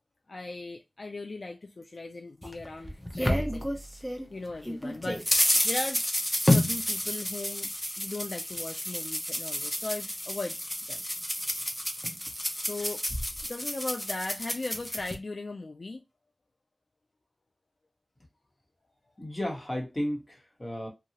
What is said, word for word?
I I really like to socialize and be around friends Yes, and go sell you know everyone. But there are certain people whom you don't like to watch movies and all this, so I avoid them. So talking about that, have you ever cried during a movie? Yeah, I think. Uh,